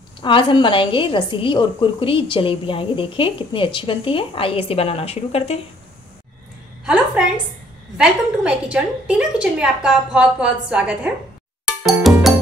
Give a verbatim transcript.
आज हम बनाएंगे रसीली और कुरकुरी जलेबियाँ। ये देखिए कितनी अच्छी बनती है। आइए इसे बनाना शुरू करते हैं। Hello friends, welcome to my kitchen. Tina kitchen में आपका बहुत बहुत स्वागत है।